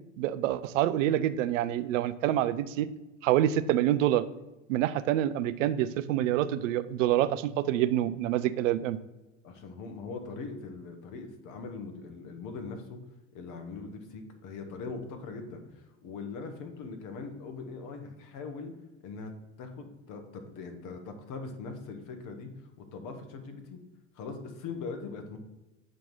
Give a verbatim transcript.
باسعار قليله جدا. يعني لو هنتكلم على ديب سيك حوالي ستة مليون دولار. من ناحيه ثانيه الامريكان بيصرفوا مليارات الدولارات عشان خاطر يبنوا نماذج ال ال ام. عشان هم هو طريقه طريقه عمل الموديل نفسه اللي عاملينه ديب سيك هي طريقه مبتكره جدا. واللي انا فهمته ان كمان اوبن اي اي هتحاول انها تاخد تقتبس نفس الفكره دي وتطبقها في تشات جي بي تي. خلاص الصين دلوقتي بقت